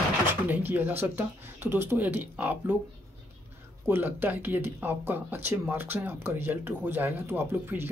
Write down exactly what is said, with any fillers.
कुछ भी नहीं किया जा सकता। तो दोस्तों यदि आप लोग को लगता है कि यदि आपका अच्छे मार्क्स हैं, आपका रिजल्ट हो जाएगा, तो आप लोग फिजिकल